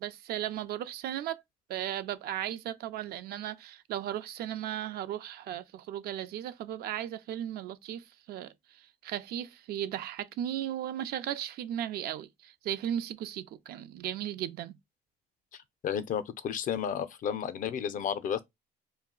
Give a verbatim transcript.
بس لما بروح سينما ب- ببقى عايزة طبعا، لأن أنا لو هروح سينما هروح في خروجة لذيذة، فببقى عايزة فيلم لطيف خفيف يضحكني وما شغلش في دماغي قوي، زي فيلم سيكو سيكو كان جميل جدا. يعني انت ما بتدخليش سينما افلام اجنبي، لازم عربي بس؟